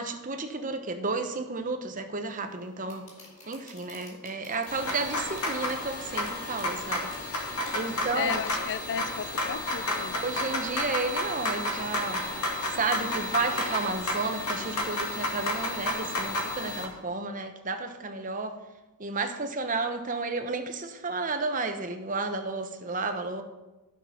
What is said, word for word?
atitude que dura o quê? Dois, cinco minutos? É coisa rápida. Então, enfim, né? É, é aquela da disciplina que eu sempre falo, sabe? Então, é, acho que é a resposta pra tudo. Hoje em dia ele não, ele já sabe que vai ficar uma zona, que tá cheio de coisa que a casa não pega, assim, não fica daquela forma, né? Que dá pra ficar melhor e mais funcional. Então, ele, eu nem preciso falar nada mais. Ele guarda a louça, ele lava a louça.